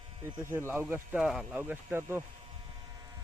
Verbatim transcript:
এই পাশে লাউ গাছটা লাউ গাছটা তো